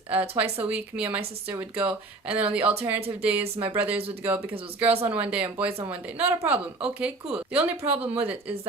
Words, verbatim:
Uh, twice a week, me and my sister would go, and then on the alternative days, my brothers would go because it was girls on one day and boys on one day. Not a problem. Okay, cool. The only problem with it is